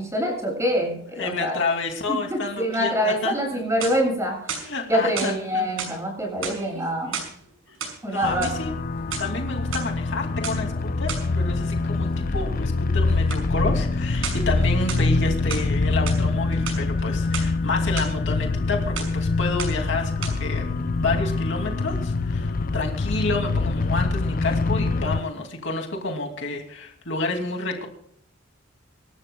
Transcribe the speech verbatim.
Yo la choqué. Se me atravesó estando Se me quieta. atravesó la sinvergüenza. Qué atrevimiento, ¿no te parece? No. No, a mí sí. También me gusta manejar. Tengo una scooter, pero es así como un tipo scooter medio cross. Y también pedí este, el automóvil, pero pues más en la motonetita porque pues puedo viajar así como que varios kilómetros. Tranquilo, me pongo mis guantes, mi casco y vámonos. Y conozco como que lugares muy recónditos